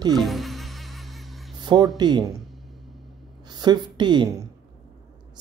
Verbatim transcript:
fourteen, fifteen,